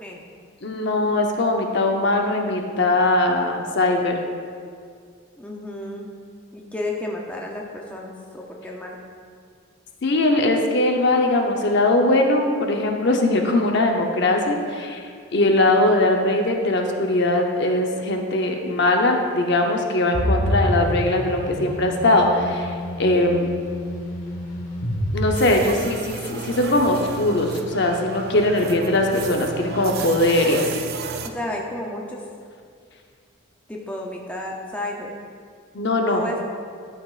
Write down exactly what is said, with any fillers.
¿Qué? No, es como mitad humano y mitad cyber. Ujú. Y quiere que matara a las personas, o porque es malo. Sí, él- es que él va, digamos, el lado bueno, por ejemplo, sería como una democracia, y el lado de Darth Vader de la oscuridad es gente mala, digamos, que va en contra de las reglas de lo que siempre ha estado. Eh, no sé, ellos sí, sí, sí, sí son como oscuros, o sea, si no quieren el bien de las personas, quieren como poder y así. O sea, hay como muchos tipos, mitad cyber. No, No, es, no.